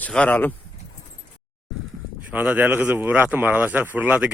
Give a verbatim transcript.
Çıkaralım. Şu anda deli kızı uğrattım arkadaşlar. Fırladı.